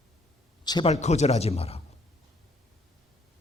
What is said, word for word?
제발 거절하지 말라고.